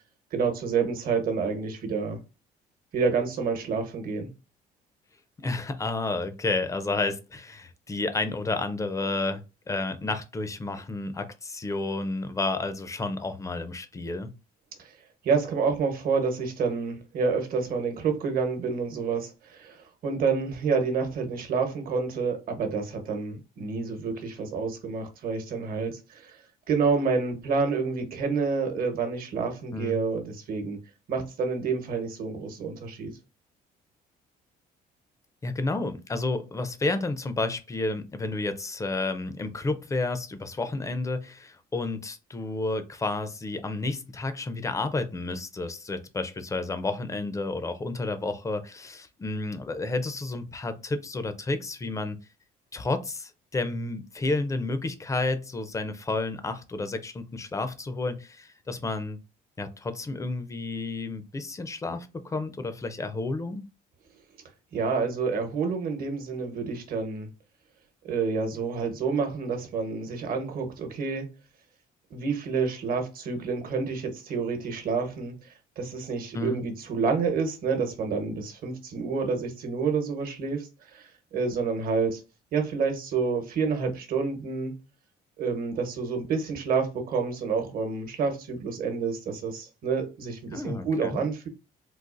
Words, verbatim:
genau zur selben Zeit dann eigentlich wieder wieder ganz normal schlafen gehen. Ah, okay. Also heißt, die ein oder andere, äh, Nacht-Durchmachen-Aktion war also schon auch mal im Spiel? Ja, es kam auch mal vor, dass ich dann, ja, öfters mal in den Club gegangen bin und so was und dann, ja, die Nacht halt nicht schlafen konnte, aber das hat dann nie so wirklich was ausgemacht, weil ich dann halt genau meinen Plan irgendwie kenne, äh, wann ich schlafen Mhm. gehe. Deswegen macht's dann in dem Fall nicht so 'n großen Unterschied. Ja, genau. Also, was wäre denn zum Beispiel, wenn du jetzt, ähm, im Club wärst übers Wochenende und du quasi am nächsten Tag schon wieder arbeiten müsstest, jetzt beispielsweise am Wochenende oder auch unter der Woche. Hm, hättest du so 'n paar Tipps oder Tricks, wie man trotz der m fehlenden Möglichkeit, so seine vollen acht oder sechs Stunden Schlaf zu holen, dass man, ja, trotzdem irgendwie 'n bisschen Schlaf bekommt oder vielleicht Erholung? Ja, also Erholung in dem Sinne würde ich dann, äh, ja, so halt so machen, dass man sich anguckt: „Okay, wie viele Schlafzyklen könnte ich jetzt theoretisch schlafen?“ Dass es nicht Mhm. irgendwie zu lange ist, ne, dass man dann bis fünfzehn Uhr oder sechzehn Uhr oder so was schläfst, äh, sondern halt, ja, vielleicht so viereinhalb Stunden, ähm, dass du so 'n bisschen Schlaf bekommst und auch am Schlafzyklus endest, dass das, ne, sich 'n bisschen Ah, gut auch okay. anfüh